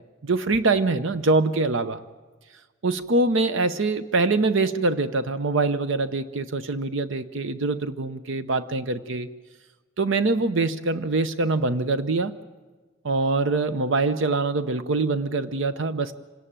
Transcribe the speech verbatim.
जो free time है ना जॉब के अलावा, उसको मैं ऐसे पहले मैं वेस्ट कर देता था मोबाइल वगैरह देख के, सोशल मीडिया देख के, इधर-उधर घूम के, बातें करके। तो मैंने वो वेस्ट कर वेस्ट करना बंद कर दिया और मोबाइल चलाना तो बिल्कुल ही बंद कर दिया था। बस